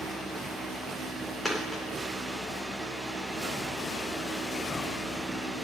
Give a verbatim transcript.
(no speech)